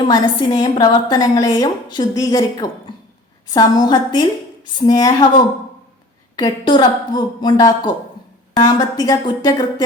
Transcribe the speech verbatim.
മനസ്സിനെയും പ്രവർത്തനങ്ങളെയും ശുദ്ധീകരിക്കും. സമൂഹത്തിൽ സ്നേഹവും കെട്ടുറപ്പും ഉണ്ടാക്കും. സാമ്പത്തിക കുറ്റകൃത്യ